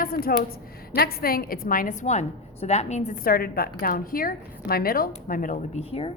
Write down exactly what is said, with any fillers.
asymptotes. Next thing, it's minus one. So that means it started down here. My middle, my middle would be here.